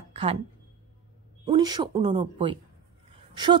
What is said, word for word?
খান উনিশশো উননব্বই।